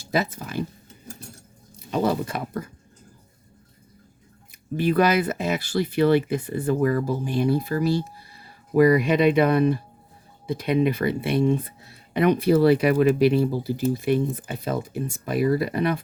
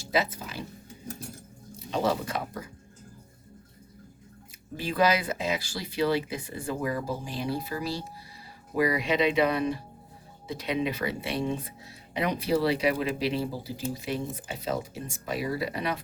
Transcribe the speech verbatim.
That's fine. I love a copper. You guys, I actually feel like this is a wearable mani for me. Where had I done the ten different things, I don't feel like I would have been able to do things I felt inspired enough